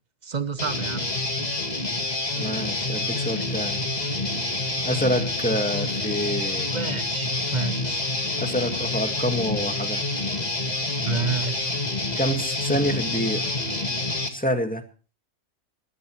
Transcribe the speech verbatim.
السؤال ده صعب يا عم. ماشي اديك سؤال تاني. اسألك آه، في ماشي ماشي اسألك في ارقام وحاجات. ماشي. كم ثانية في الدقيقة؟ سهل ده.